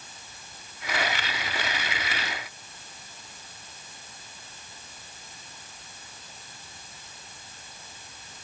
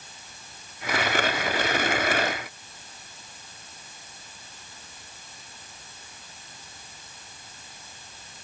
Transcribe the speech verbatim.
(no speech)